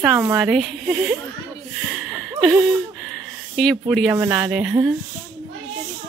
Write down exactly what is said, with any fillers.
हमारे ये पुड़िया बना रहे हैं।